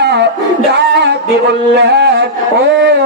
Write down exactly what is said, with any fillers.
ডাক দিয়ে বললেন, ও